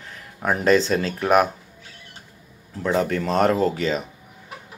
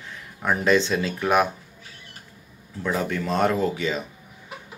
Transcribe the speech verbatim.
अंडे से निकला, बड़ा बीमार हो गया।